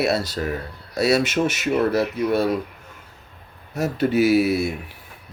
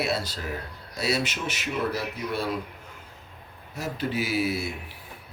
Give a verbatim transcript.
answer, I am so sure that you will have to the